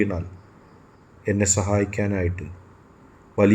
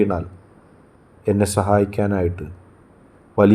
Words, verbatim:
എന്നാൽ എന്നെ സഹായിക്കാനായിട്ട് വലിയ